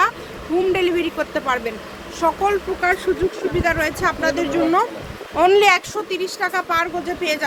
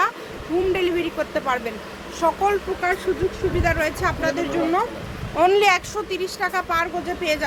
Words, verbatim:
Home delivery করতে পারবেন। সকল প্রকার সুযোগ সুবিধা রয়েছে আপনাদের জন্য। অনলি একশো তিরিশ টাকা পার গজে পেয়ে যাবেন।